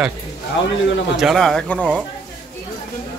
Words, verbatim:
যারা এখনো